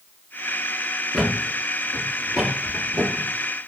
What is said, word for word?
(no speech)